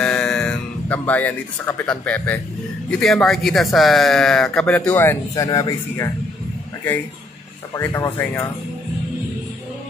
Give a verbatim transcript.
tambayan dito sa Kapitan Pepe. Dito yan makikita sa Cabanatuan sa Nueva Ecija. Okay? So pakita ko sa inyo.